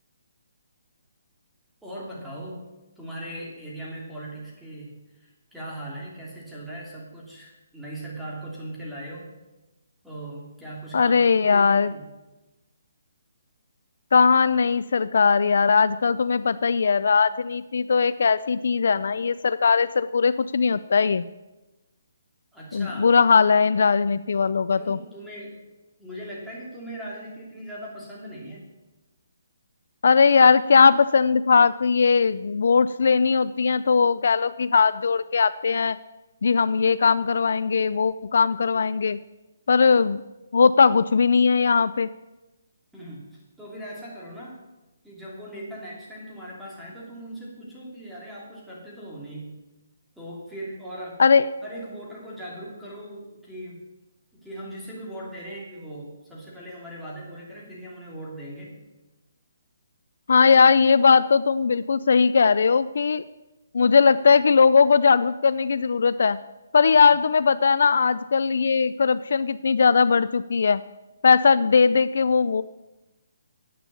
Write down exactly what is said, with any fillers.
और बताओ, तुम्हारे एरिया में पॉलिटिक्स के क्या हाल है? कैसे चल रहा है सब कुछ? नई सरकार को चुन के लाए हो तो क्या कुछ काम अरे किए हैं यार, उन्होंने? कहाँ नई सरकार यार। आजकल तुम्हें पता ही है, राजनीति तो एक ऐसी चीज है ना, ये सरकारें सरकुरे कुछ नहीं होता है ये। अच्छा। बुरा हाल है इन राजनीति वालों का तो। क्यों तुम्हें? मुझे लगता है कि तुम्हें राजनीति इतनी ज्यादा पसंद नहीं है। अरे यार, क्या पसंद खा के ये वोट्स लेनी होती हैं तो कह लो कि हाथ जोड़ के आते हैं जी, हम ये काम करवाएंगे वो काम करवाएंगे, पर होता कुछ भी नहीं है यहाँ पे। हम्म, तो फिर ऐसा करो ना कि जब वो नेता नेक्स्ट टाइम तुम्हारे पास आए तो तुम उनसे पूछो कि अरे आप कुछ करते तो हो नहीं। तो फिर और अरे हर एक वोटर को जागरूक करो कि कि हम जिसे भी वोट दे रहे हैं कि वो सबसे पहले हमारे वादे पूरे करें, फिर ही हम उन्हें वोट देंगे। हाँ यार, ये बात तो तुम बिल्कुल सही कह रहे हो कि मुझे लगता है कि लोगों को जागरूक करने की जरूरत है। पर यार तुम्हें पता है ना, आजकल ये करप्शन कितनी ज्यादा बढ़ चुकी है। पैसा दे दे के वो